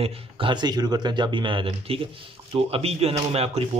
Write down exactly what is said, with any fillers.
घर से शुरू करते हैं जब भी मैं आ जाऊँ, ठीक है। तो अभी जो है ना वो मैं आपको रिपोर्ट